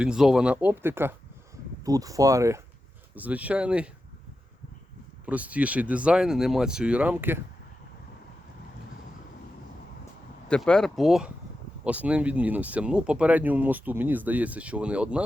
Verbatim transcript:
Лінзована оптика. Тут фари звичайний, простіший дизайн, нема цієї рамки. Тепер по основним відмінностям. Ну, попередньому мосту мені здається, що вони однакові.